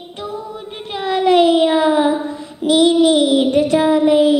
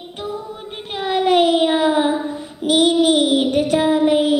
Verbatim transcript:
दूध चालैया नी नींद चालैया।